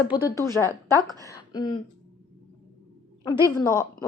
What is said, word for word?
буде дуже так дивно